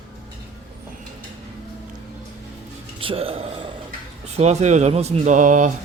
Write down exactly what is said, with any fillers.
자, 수고하세요. 잘 먹습니다.